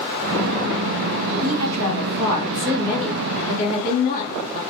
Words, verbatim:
He had traveled far, seen many, but there had been none